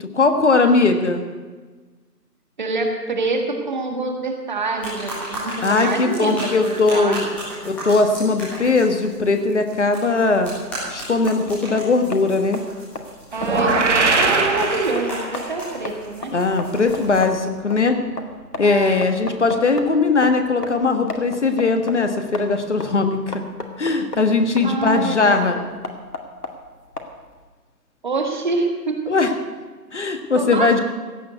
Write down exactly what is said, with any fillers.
Qual cor, amiga? Ele é preto com alguns detalhes, assim. Ai, que bom, porque eu tô, eu tô acima do peso e o preto ele acaba escondendo um pouco da gordura, né? Ah, preto básico, né? É, a gente pode até combinar, né? Colocar uma roupa para esse evento, né? Essa feira gastronômica. A gente ir de par de jarra. Oxi! Ué, você vai de...